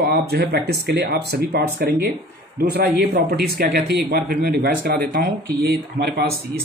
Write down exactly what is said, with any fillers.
तो आप जो है प्रैक्टिस के लिए आप सभी पार्ट्स करेंगे। दूसरा ये प्रॉपर्टीज क्या क्या थी एक बार फिर मैं रिवाइज करा देता हूँ कि ये हमारे पास इस